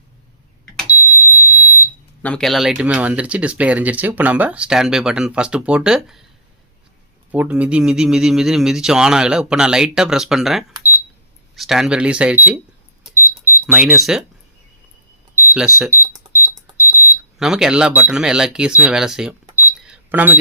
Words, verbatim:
நமக்கு எல்லா லைட்டுமே வந்துருச்சு, டிஸ்பிளே எரிஞ்சிருச்சு. இப்போ நம்ம ஸ்டாண்ட் பை பட்டன் ஃபஸ்ட்டு போட்டு போட்டு மிதி மிதி மிதி மிதின்னு மிதிச்சு ஆன் ஆகலை. இப்போ நான் லைட்டாக ப்ரெஸ் பண்ணுறேன், ஸ்டாண்ட் பை ரிலீஸ் ஆகிடுச்சு. மைனஸு ப்ளஸ்ஸு நமக்கு எல்லா பட்டனுமே எல்லா கீஸுமே வேலை செய்யும். இப்போ நமக்கு